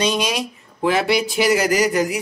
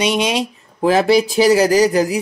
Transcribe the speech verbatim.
नहीं है और यहाँ पे छेद कर दे जल्दी।